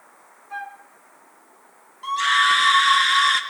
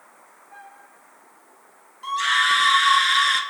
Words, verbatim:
(no speech)